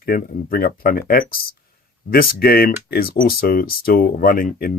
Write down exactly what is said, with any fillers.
in and bring up Planet X. This game is also still running in